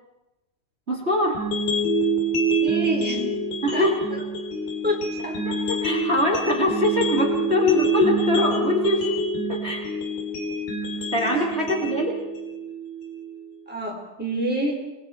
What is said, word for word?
مسمار. ايه حاولت اغششك بكتر بكل الطرق وانت مش. طيب عندك حاجه في بالك؟ اه. ايه